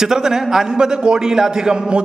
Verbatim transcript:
ചിത്രത്തിന് അൻപത് കോടിയിലധികം